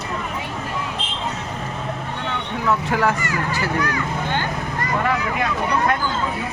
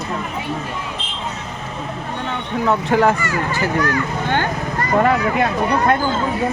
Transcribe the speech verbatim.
ନ ଠେଲା ଇଚ୍ଛା ଯିବେନି।